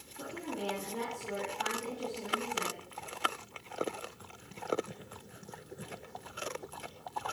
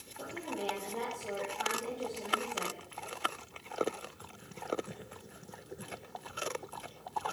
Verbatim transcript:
Putting commands of that sort finds interest in music.